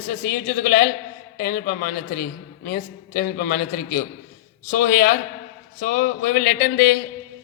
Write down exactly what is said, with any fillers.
So C which is equal to L, ten to the power minus three, means ten to the power minus three cube. So here, so we will let in the